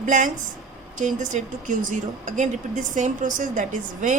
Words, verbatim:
blanks, change the state to Q zero. Again repeat the same process, that is when